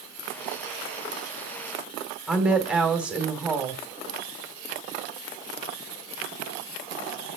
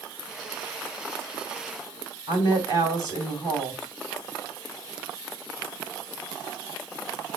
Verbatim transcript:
I met Alice in the hall.